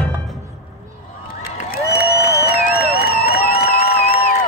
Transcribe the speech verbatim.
(no speech)